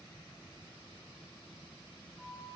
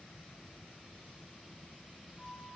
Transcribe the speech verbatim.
(no speech)